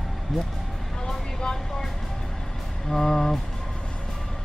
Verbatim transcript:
Yeah. How long were you gone for? Uh,